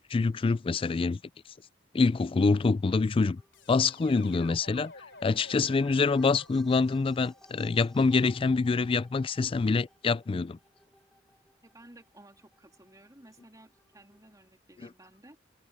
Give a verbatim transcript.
Çocuk çocuk mesela diyelim ki ilkokul, ortaokulda bir çocuk baskı uyguluyor mesela. Ya açıkçası benim üzerime baskı uygulandığında ben e, yapmam gereken bir görevi yapmak istesem bile yapmıyordum. Ya ben de ona çok katılıyorum. Mesela kendimden örnek vereyim ben de.